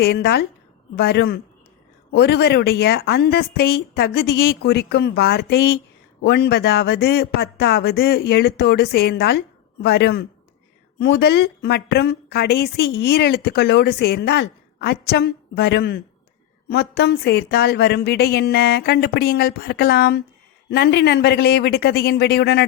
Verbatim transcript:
சேர்ந்தால் வரும். ஒருவருடைய அந்தஸ்தை தகுதியை குறிக்கும் வார்த்தை ஒன்பதாவது பத்தாவது எழுத்தோடு சேர்ந்தால் வரும். முதல் மற்றும் கடைசி ஈரெழுத்துக்களோடு சேர்ந்தால் அச்சம் வரும். மொத்தம் சேர்த்தால் வரும் விடை என்ன? கண்டுபிடியுங்கள், பார்க்கலாம். நன்றி நண்பர்களே. விடுகதையின் விடையுடன்